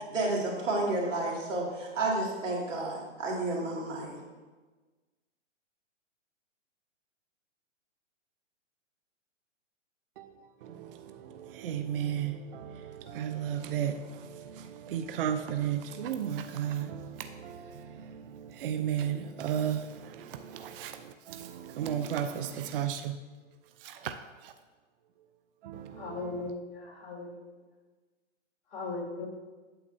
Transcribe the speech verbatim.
that is upon your life. So I just thank God. I yield my mind. Amen. I love that. Be confident. Oh my God. Amen. Uh, come on, Prophetess Latasha. Hallelujah. Hallelujah. Hallelujah.